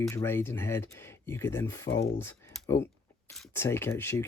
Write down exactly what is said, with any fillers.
Use Raiden head. You could then fold. Oh, take out Shuki.